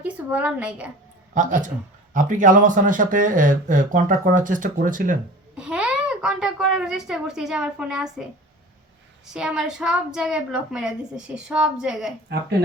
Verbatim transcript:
কিছু বলার নাই গা। আচ্ছা, আপনি কি আলম হাসানের সাথে কন্টাক্ট করার চেষ্টা করেছিলেন? হ্যাঁ, কন্টাক্ট করার চেষ্টা করছি, যে আমার ফোনে আছে। সে আমার সব জায়গায় ব্লক মেরে দিয়েছে, সে সব জায়গায়। আপনি